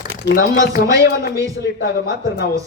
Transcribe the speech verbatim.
ನಮ್ಮ ಸಮಯವನ್ನು ಮೀಸಲಿಟ್ಟಾಗ ಮಾತ್ರ ನಾವು